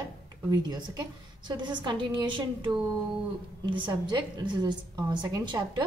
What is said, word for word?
videos. Okay, so this is continuation to the subject. This is uh, second chapter.